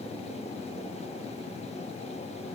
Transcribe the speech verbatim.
(no speech)